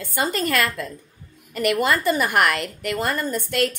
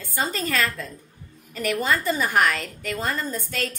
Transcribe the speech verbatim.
If something happened, and they want them to hide, they want them to stay